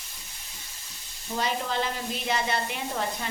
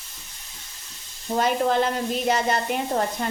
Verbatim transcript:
white वाला में बीज आ जाते हैं तो अच्छा